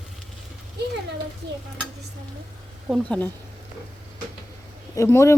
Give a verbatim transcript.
কোনখানে মোড়ে